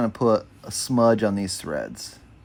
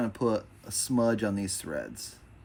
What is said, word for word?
I'm going to put a smudge on these threads.